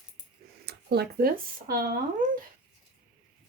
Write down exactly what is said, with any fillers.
like this, and